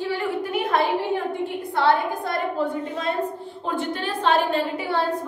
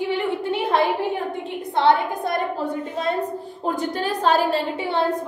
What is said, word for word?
की वैल्यू इतनी हाई भी नहीं होती कि सारे के सारे पॉजिटिव आयंस और जितने सारे नेगेटिव आयंस